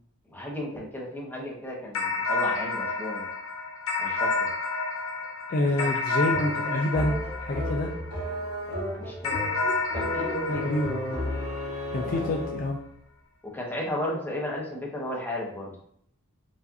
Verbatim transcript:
مهاجم كان كده، في مهاجم كده كان مطلع عين برشلونه، انا مش فاكره. آه جين تقريبا حاجه كده، مش فاكر. كان في تقريبا كان في توتي اه وكان ساعتها برضه تقريبا اليسون بيكر هو الحارس برضه.